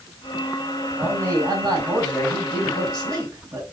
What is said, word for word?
Only, unlike Audrey, he didn't go to sleep, but